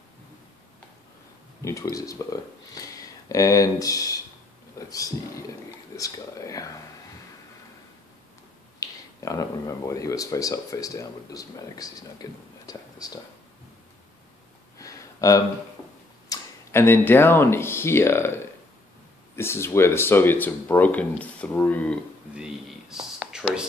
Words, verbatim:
New tweezers, by the way. And let's see, this guy. Now, I don't remember whether he was face up, face down, but it doesn't matter because he's not getting attacked this time. Um, and then down here, this is where the Soviets have broken through the traces